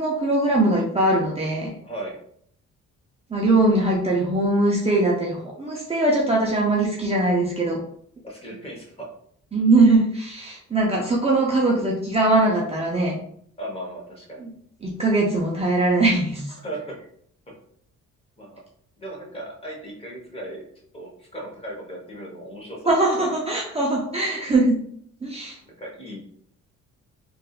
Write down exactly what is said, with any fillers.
のプログラムがいっぱいあるので、はい。まあ、寮に入ったり、ホームステイだったり、ホームステイはちょっと私あんまり好きじゃないですけど、あ、好きじゃないですか。なんかそこの家族と気が合わなかったらね、あ、まあまあ、確かに。いっかげつも耐えられないです。まあ、でもなんか、あえていっかげつくらい、ちょっと負荷の高いことやってみるのも面白そうですね。なんかいい